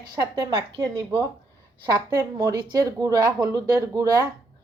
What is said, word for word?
একসাথে মাখিয়ে নিব, সাথে মরিচের গুঁড়া, হলুদের গুঁড়া,